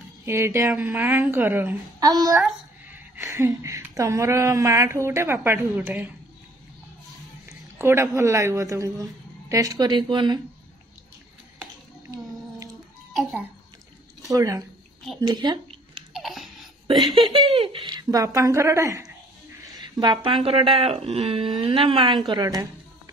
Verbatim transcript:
एटा मांकर तमर माँ ठू गोटे बापा ठू गोटे कोटा भल लगे तुमको टेस्ट करी कौन कोड़ा देखिया बापांकरडा बापांकरडा ना मांकरडा